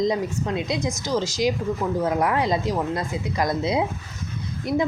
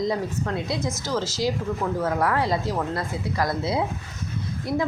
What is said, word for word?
நல்லா மிக்ஸ் பண்ணிவிட்டு ஜஸ்ட்டு ஒரு ஷேப்புக்கு கொண்டு வரலாம். எல்லாத்தையும் ஒன்றா சேர்த்து கலந்து இந்த